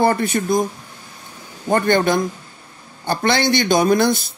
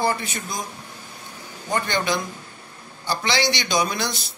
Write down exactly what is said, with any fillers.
What we should do, what we have done, applying the dominance